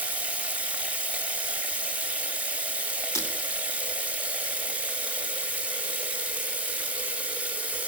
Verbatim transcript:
(no speech)